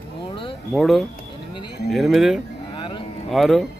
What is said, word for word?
మూడు ఎనిమిది ఆరు